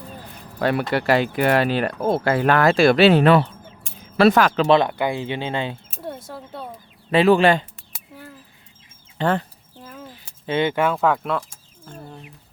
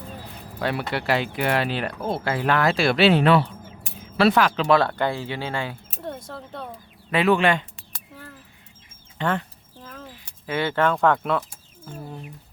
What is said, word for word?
ไปมันก็ไก่เกลือนี่แหละโอ้ไก่ลายเติบได้นี่เนาะมันฝักหรือบ่ละไก่อยู่ในในเดือดสองตัวได้ลูกเลยฮะเออกลางฝักเนาะ